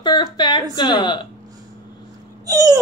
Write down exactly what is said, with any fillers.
Perfecto.